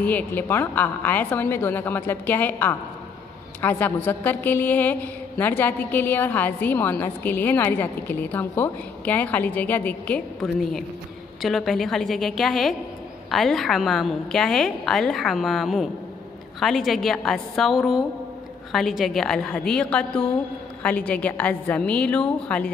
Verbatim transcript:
ये एटले पण आ। आया समझ में? दोनों का मतलब क्या है? आ। हाजा मुज़क्कर के लिए है, नर जाति के लिए, और हाजी मुअन्नस के लिए है, नारी जाति के लिए। तो हमको क्या है? खाली जगह देख के पुरनी है। चलो पहले खाली जगह क्या है? अल हमामू। क्या है? अल हमामू। खाली जगह अस्सौरु, खाली जगह अल हदीक़तु, खाली जगह अज़्ज़मीलु, खाली